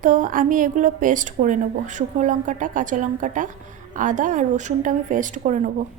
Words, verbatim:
তো আমি এগুলো পেস্ট করে নেব। শুকনো লঙ্কাটা, কাঁচা লঙ্কাটা, আদা আর রসুনটা আমি পেস্ট করে নেব।